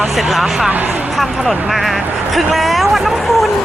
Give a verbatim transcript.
เสร็จแล้วค่ะข้ามถนนมาถึงแล้ววัดน้ำพุ